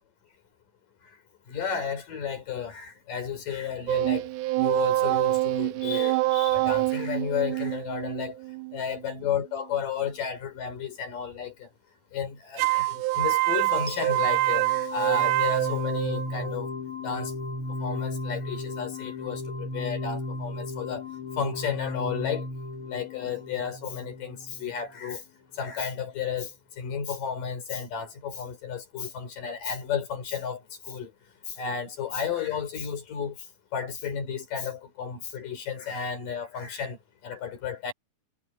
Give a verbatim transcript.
Yeah, actually, like uh, as you said earlier, like you also used to do uh, dancing when you were in kindergarten. Like uh, when we all talk about our childhood memories and all, like uh, in, uh, in in the school function, like uh, uh, there are so many kind of dance performance. Like teachers are say to us to prepare a dance performance for the function and all. Like like uh, there are so many things we have to do. Some kind of there is singing performance and dancing performance in a school function and annual function of school. And so I al- also used to participate in these kind of competitions and uh, function at a particular time.